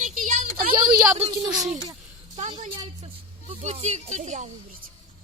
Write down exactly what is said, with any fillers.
Так я у яблоки нашли. Там валяются по пути кто-то.